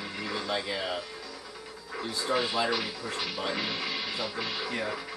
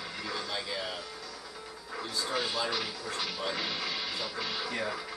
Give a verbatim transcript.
He did like a... It would start his lighter when you push the button or something. Yeah.